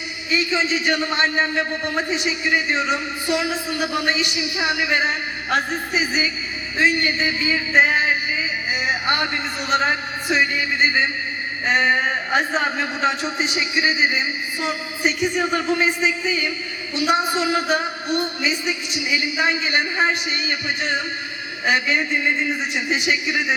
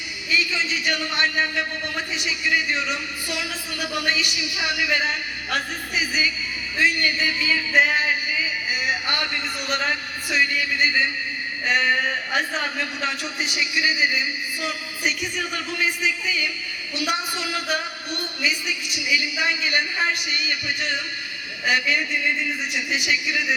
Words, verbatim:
İlk önce canım annem ve babama teşekkür ediyorum. Sonrasında bana iş imkanı veren Aziz Tezik, Ünye'de bir değerli e, abimiz olarak söyleyebilirim. E, Aziz abime buradan çok teşekkür ederim. Son sekiz yıldır bu meslekteyim. Bundan sonra da bu meslek için elimden gelen her şeyi yapacağım. E, beni dinlediğiniz için teşekkür ederim.